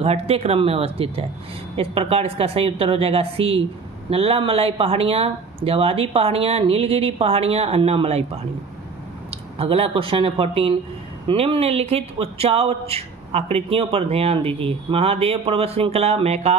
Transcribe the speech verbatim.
घटते क्रम में अवस्थित है। इस प्रकार इसका सही उत्तर हो जाएगा सी, नल्ला मलाई पहाड़ियाँ, जवादी पहाड़ियाँ, नीलगिरी पहाड़ियाँ, अन्नामलाई पहाड़ियाँ। अगला क्वेश्चन है फोर्टीन, निम्नलिखित उच्चाउच्च आकृतियों पर ध्यान दीजिए। महादेव पर्वत श्रृंखला, मैका